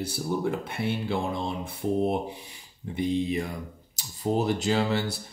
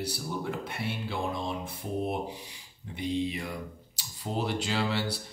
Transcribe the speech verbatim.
There's a little bit of pain going on for the uh, for the Germans.